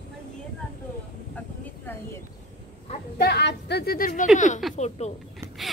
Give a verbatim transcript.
आता आताच तर बघा फोटो